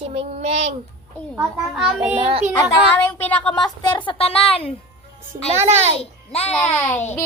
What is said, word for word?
si Mingming. At ang aming pinaka At ang aming pinaka-master sa tanan. Si Nanay. Nanay.